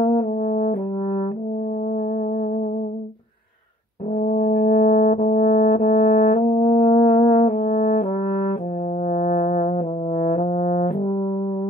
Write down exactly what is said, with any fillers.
(no speech)